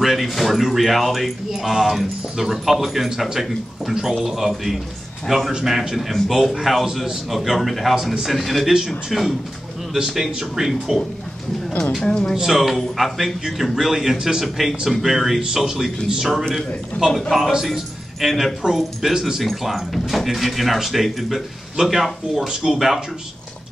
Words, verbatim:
ready for a new reality. Yes. Um, the Republicans have taken control of the governor's mansion and both houses of government, the House and the Senate, in addition to the state Supreme Court. Oh my God. So I think you can really anticipate some very socially conservative public policies and a pro-business inclined in, in, in our state. But look out for school vouchers.